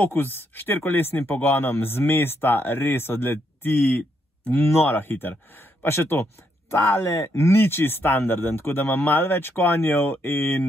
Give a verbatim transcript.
z štirikolesnim pogonom z mesta res odleti noro hiter. Pa še to, tale ni čisto standarden, tako da ima malo več konjev in